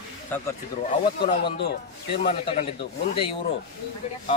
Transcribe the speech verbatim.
ಸಹಕರಿಸಿದ್ರು. ಅವತ್ತು ನಾವು ಒಂದು ತೀರ್ಮಾನ ತಗೊಂಡಿದ್ದು, ಮುಂದೆ ಇವರು